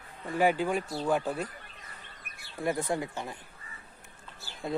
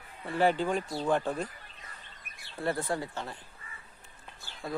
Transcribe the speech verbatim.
നല്ല അടിപൊളി പൂവാട്ടോ ഇത്. നല്ല രസമുണ്ട് കാണാൻ.